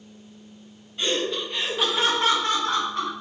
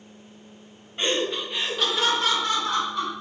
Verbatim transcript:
(no speech)